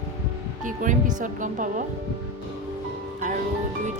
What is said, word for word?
কি কৰিম পিছত গম পাব। আৰু দুই